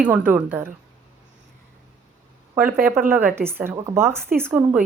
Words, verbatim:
కొంటూ ఉంటారు. వాళ్ళు పేపర్లో కట్టిస్తారు. ఒక బాక్స్ తీసుకొని పోయి